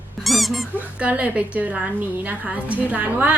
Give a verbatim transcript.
ก็เลยไปเจอร้านนี้นะคะชื่อร้านว่า